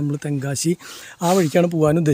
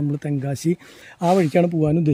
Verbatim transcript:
നമ്മൾ തെങ്കാശി ആ വഴിക്കാണ് പോകാൻ ഉദ്ദേശിച്ചത്.